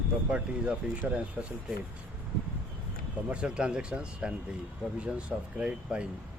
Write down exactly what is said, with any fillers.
properties of insurance facilitates commercial transactions and the provisions of credit by